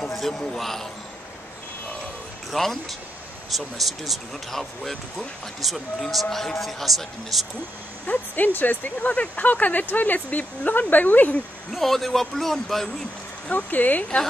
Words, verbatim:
Some of them were uh, drowned, so my students do not have where to go, and this one brings a healthy hazard in the school. That's interesting. How, the, how can the toilets be blown by wind? No, they were blown by wind. Okay. Uh-huh.